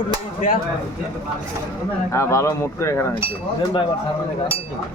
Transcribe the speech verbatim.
হ্যাঁ ভালো মুট করে এখানে